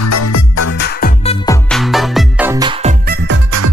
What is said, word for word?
(no speech)